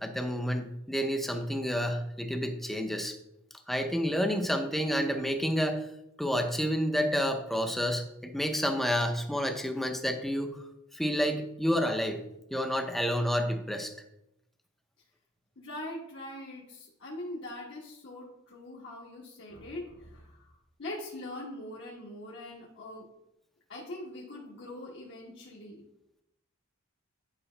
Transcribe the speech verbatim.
at the moment they need something uh, little bit changes. I think learning something and making a to achieving that uh, process, it makes some uh, small achievements that you feel like you are alive, you are not alone or depressed. Right, right. I mean, that is so true how you said it. Let's learn more and more, and uh, I think we could grow eventually.